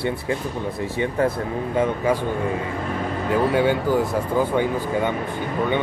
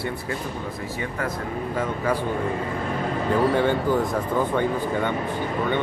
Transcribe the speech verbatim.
seiscientas gente, por las seiscientas en un dado caso de, de un evento desastroso, ahí nos quedamos. El problema